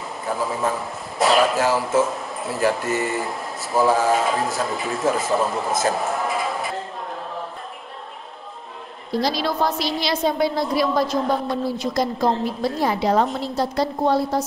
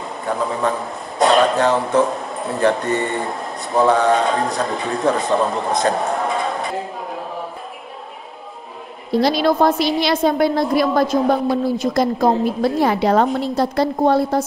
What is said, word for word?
karena memang syaratnya untuk menjadi sekolah rintisan negeri itu harus delapan puluh persen. Dengan inovasi ini, S M P Negeri empat Jombang menunjukkan komitmennya dalam meningkatkan kualitas